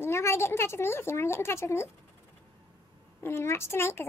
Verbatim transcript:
You know how to get in touch with me if you want to get in touch with me. And then watch tonight, because